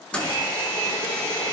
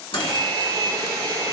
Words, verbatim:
(no speech)